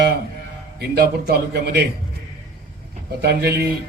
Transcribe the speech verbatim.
इंदापूर तालुक्यामध्ये पतंजली